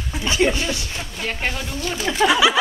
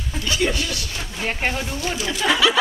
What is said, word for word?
Z jakého důvodu?